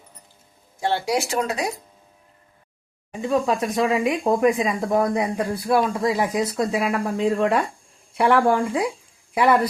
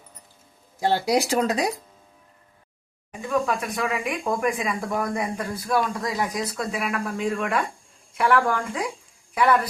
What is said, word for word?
చాలా టేస్ట్గా ఉంటుంది. కందిపప్పు పచ్చడి చూడండి, కోపేసరి ఎంత బాగుందో, ఎంత రుచిగా ఉంటుందో. ఇలా చేసుకొని తినండి అమ్మ మీరు కూడా, చాలా బాగుంటుంది, చాలా రుచి.